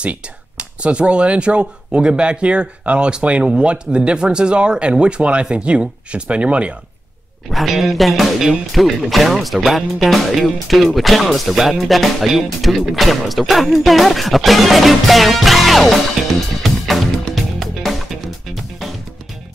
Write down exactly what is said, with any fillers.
seat. So let's roll that intro. We'll get back here and I'll explain what the differences are and which one I think you should spend your money on. Riding down a YouTube channel, it's the riding down a YouTube channel, it's the riding down a YouTube channel, it's the riding down a thing that you found.